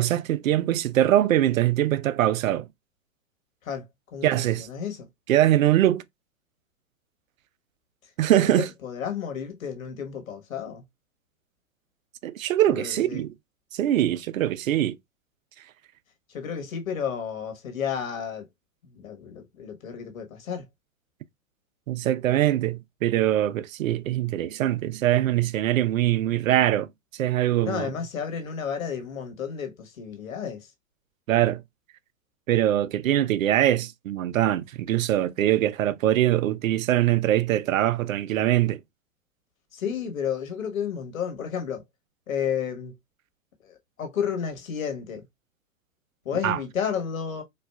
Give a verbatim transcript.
Pasaste el tiempo y se te rompe mientras el tiempo está pausado. Claro, ¿cómo ¿Qué haces? funciona eso? Quedas en un loop. ¿Pod- ¿Podrás morirte en un tiempo pausado? Sí, Yo creo Yo que creo que sí. sí. Sí, yo creo que sí. Yo creo que sí, pero sería lo, lo- lo peor que te puede pasar. Exactamente. Pero, pero sí, es interesante. O sea, es un escenario muy, muy raro. O sea, es algo No, como, además se abren una vara de un montón de posibilidades. claro, pero que tiene utilidades un montón. Incluso te digo que hasta la podría utilizar en una entrevista de trabajo tranquilamente. Sí, pero yo creo que hay un montón. Por ejemplo, eh, ocurre un accidente. Podés Ah, evitarlo,